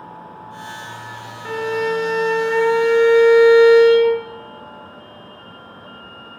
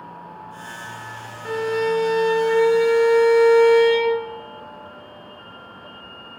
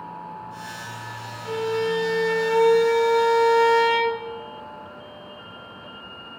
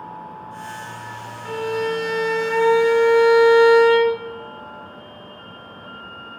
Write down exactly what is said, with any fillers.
(no speech)